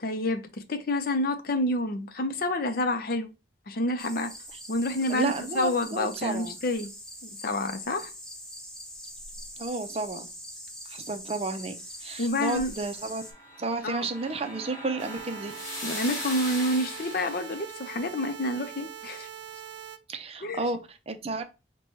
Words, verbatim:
طيب تفتكري مثلا نقعد كام يوم، خمسة ولا سبعة حلو عشان نلحق بقى ونروح نبقى لا نقعد نتسوق بقى نقعد وكده سبعة. ونشتري؟ سبعة صح. اه سبعة، أحسن سبعة هناك. وبقى نقعد سبعة سبعة أيام اه عشان نلحق نزور كل الأماكن دي. ونعملهم ونشتري بقى برضه لبس وحاجات، ما احنا هنروح ليه. اه انت عارفة